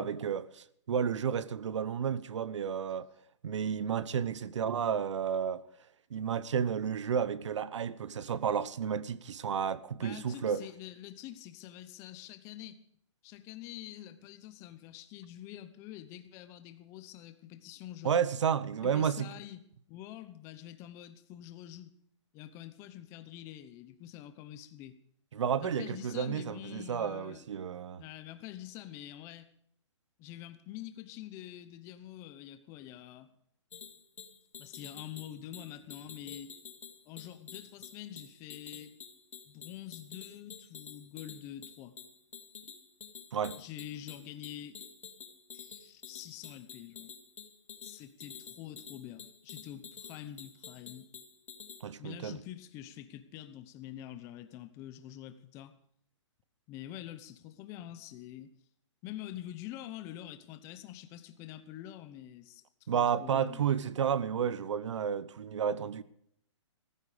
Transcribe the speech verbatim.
avec, euh, tu vois, le jeu reste globalement le même, tu vois, mais, euh, mais ils maintiennent, et cetera euh, ils maintiennent le jeu avec euh, la hype, que ce soit par leurs cinématiques qui sont à couper le Bah, le truc, souffle. c'est le, le truc, c'est que ça va être ça chaque année. Chaque année, la plupart du temps, ça va me faire chier de jouer un peu. Et dès qu'il va y avoir des grosses euh, compétitions, Ouais, c'est genre ça. Ex- Ouais, moi, c'est. M S I, World, bah, je vais être en mode, faut que je rejoue. Et encore une fois, je vais me faire driller. Et du coup, ça va encore me saouler. Je me rappelle, il y a Après, je dis quelques ça, années, mais ça me faisait bon. ça euh, euh, aussi. euh. ouais, mais après, je dis ça, mais en vrai, j'ai eu un mini coaching de, de Diamo euh, il y a quoi? Il y a. Bah, c'était il y a un mois ou deux mois maintenant, hein, mais en genre deux trois semaines, j'ai fait bronze deux ou gold trois. Ouais. J'ai genre gagné six cents L P, genre. C'était trop trop bien. J'étais au prime du prime. Ouais, tu Mais là, je joue m'étonnes. plus parce que je fais que de perdre, donc ça m'énerve. J'ai arrêté un peu, je rejouerai plus tard. Mais ouais, LoL, c'est trop trop bien, hein, c'est... Même au niveau du lore, hein, le lore est trop intéressant. Je sais pas si tu connais un peu le lore, mais c'est trop Bah, trop pas bien. tout, et cetera. Mais ouais, je vois bien euh, tout l'univers étendu.